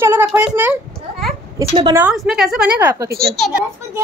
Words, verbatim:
चलो रखो इसमें, इसमें बनाओ। इसमें कैसे बनेगा आपका किचन?